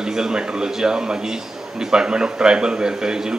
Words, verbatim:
legal metrology आहा मागीर department of tribal welfare